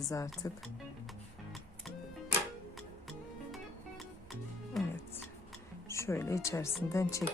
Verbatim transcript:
artık. Evet. Şöyle içerisinden çek.